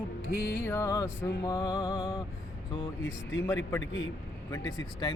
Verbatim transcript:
ఉఠి Asma. So ఈ steamer ఇప్పటికీ twenty six times